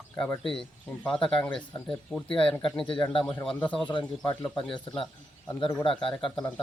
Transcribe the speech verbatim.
కాబట్టి మేము పాత కాంగ్రెస్ అంటే పూర్తిగా వెనకటి నుంచి జెండా మోసిన వంద సంవత్సరాల నుంచి పార్టీలో పనిచేస్తున్న అందరూ కూడా కార్యకర్తలంతా